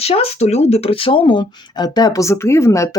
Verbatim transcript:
Часто люди при цьому те позитивне,